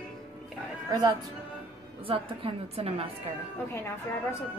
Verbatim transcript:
Yeah, or that's, is that the kind that's in a mascara? Okay, now if your eyebrows look